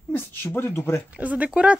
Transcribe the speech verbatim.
Мисля, че ще бъде добре. За декорация.